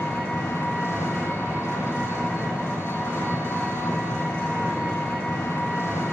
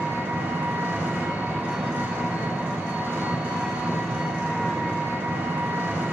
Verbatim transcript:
(no speech)